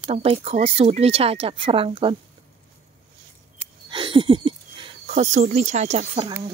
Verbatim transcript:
ต้องไปขอสูตรวิชาจากฝรั่งก่อน ขอสูตรวิชาจากฝรั่ง